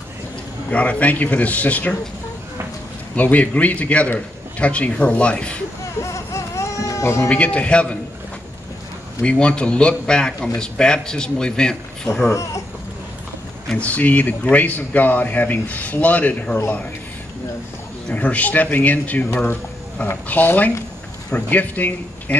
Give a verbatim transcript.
God, I thank you for this sister. Lord, we agree together touching her life. Lord, when we get to heaven, we want to look back on this baptismal event for her and see the grace of God having flooded her life and her stepping into her uh, calling, her gifting, and